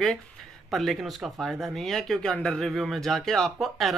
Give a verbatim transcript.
पर लेकिन उसका फ़ायदा नहीं है, क्योंकि अंडर रिव्यू में जाके आपको एरर